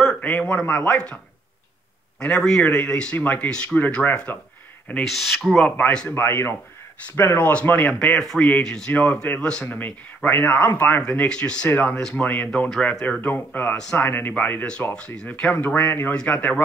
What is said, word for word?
They ain't won in my lifetime. And every year they, they seem like they screw their draft up. And they screw up by, by, you know, spending all this money on bad free agents. You know, if they listen to me right now, I'm fine if the Knicks just sit on this money and don't draft or don't uh, sign anybody this offseason. If Kevin Durant, you know, he's got that